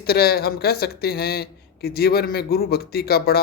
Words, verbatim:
इस तरह हम कह सकते हैं कि जीवन में गुरु भक्ति का बड़ा